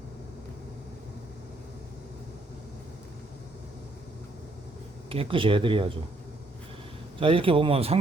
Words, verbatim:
깨끗이 해드려야죠. 자, 이렇게 보면 상